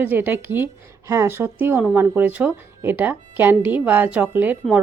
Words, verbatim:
যে এটা কি? হ্যাঁ, সত্যিই অনুমান করেছো, এটা ক্যান্ডি বা চকলেট।